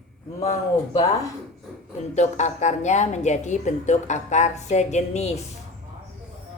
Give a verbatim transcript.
mengubah bentuk akarnya menjadi bentuk akar sejenis.